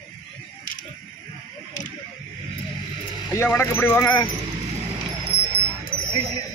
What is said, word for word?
ஐயா வணக்கம், இப்படி வாங்க.